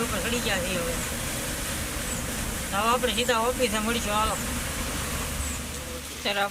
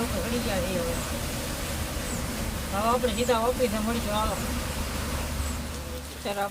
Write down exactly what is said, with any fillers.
સડી ગયા છે હવે હવે આપણે સીધા ઓફિસે મળીશું. હાલો ચાલો